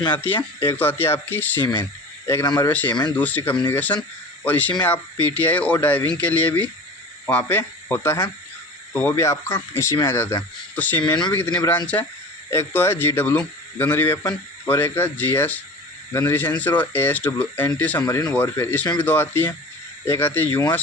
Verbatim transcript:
में आती है। एक तो आती है आपकी सीमेन, एक नंबर पे सीमेन, दूसरी कम्युनिकेशन, और इसी में आप पीटीआई और डाइविंग के लिए भी वहाँ पे होता है, तो वो भी आपका इसी में आ जाता है। तो सीमेन में भी कितनी ब्रांच है, एक तो है जी डब्ल्यू गनरी वेपन, और एक है जी एस गनरी सेंसर, और A S W anti submarine warfare, इसमें भी दो आती है। एक आती है यू एस